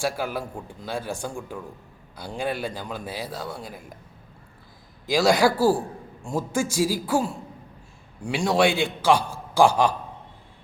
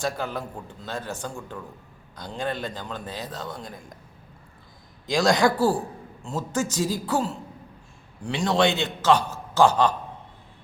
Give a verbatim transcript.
പച്ചക്കള്ളം കൂട്ടും, എന്നാൽ രസം കിട്ടുള്ളൂ. അങ്ങനെയല്ല നമ്മളെ നേതാവ്, അങ്ങനെയല്ല. യൽഹഖു മുത്ത് ചിരിക്കും, മിൻ ഗൈരി ഖഹ്ഖഹ